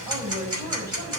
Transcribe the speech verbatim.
Oh, you were a tour or something.